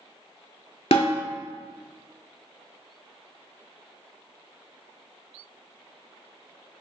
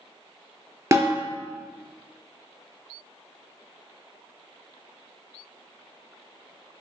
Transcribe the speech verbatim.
(no speech)